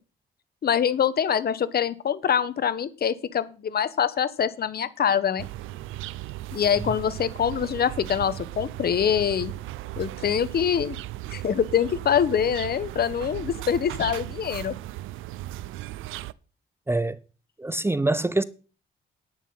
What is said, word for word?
Mas em voltei mais, mas tô querendo comprar um pra mim, porque aí fica de mais fácil acesso na minha casa, né? E aí quando você compra, você já fica, nossa, eu comprei, eu tenho que, eu tenho que fazer, né? Pra não desperdiçar o dinheiro. É, assim, nessa questão.